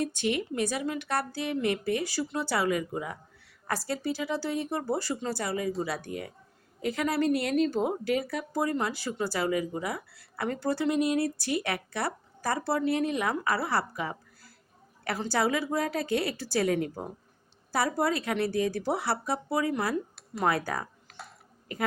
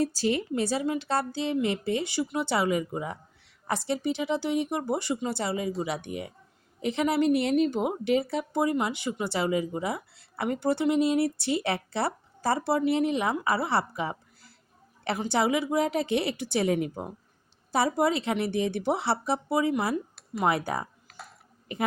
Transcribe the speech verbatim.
নিচ্ছি measurement cup দিয়ে মেপে শুকনো চাউলের গুঁড়া। আজকের পিঠাটা তৈরি করব শুকনো চাউলের গুঁড়া দিয়ে। এখানে আমি নিয়ে নিব দেড় কাপ পরিমাণ শুকনো চাউলের গুঁড়া। আমি প্রথমে নিয়ে নিচ্ছি এক কাপ, তারপর নিয়ে নিলাম আরও হাফ কাপ। এখন চাউলের গুঁড়াটাকে একটু চেলে নিব। তারপর এখানে দিয়ে দিব হাফ কাপ পরিমাণ ময়দা।